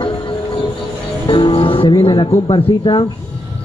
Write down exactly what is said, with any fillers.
Se viene la comparsita.